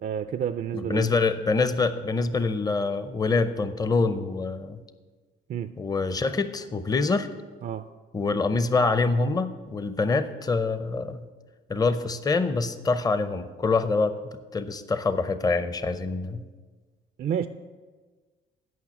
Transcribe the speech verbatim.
آه كده بالنسبة بالنسبة لل... ل... بالنسبة بالنسبة للولاد بنطلون و... مم. وجاكيت وبليزر، اه والقميص بقى عليهم هما، والبنات آه، اللي هو الفستان بس الطرحة عليهم هم. كل واحدة بقى تلبس الطرحة براحتها، يعني مش عايزين. ماشي.